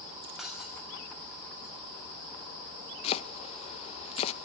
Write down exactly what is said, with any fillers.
(no speech)